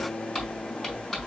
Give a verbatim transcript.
(no speech)